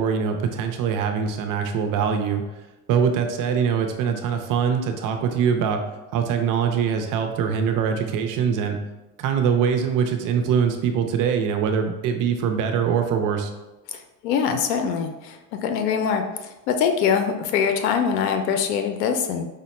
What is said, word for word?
or, you know, potentially having some actual value. But with that said, you know, it's been a ton of fun to talk with you about how technology has helped or hindered our educations and kind of the ways in which it's influenced people today, you know, whether it be for better or for worse. Yeah, certainly. I couldn't agree more. But thank you for your time, and I appreciated this. And